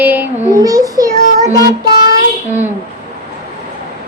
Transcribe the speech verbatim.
Miss you, Dada.